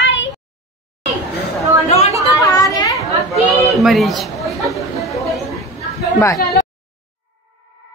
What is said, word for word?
मरीज बाय।